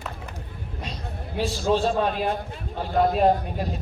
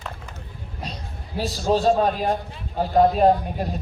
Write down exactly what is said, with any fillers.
Miss Rosa Maria Alcadia Miguel